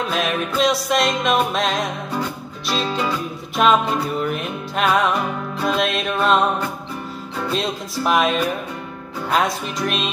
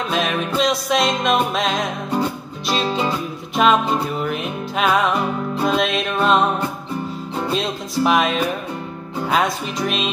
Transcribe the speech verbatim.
married will save no man, but you can do the job when you're in town. Later on, we'll conspire as we dream.